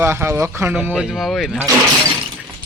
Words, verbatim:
અખંડ મોજમાં હોય ને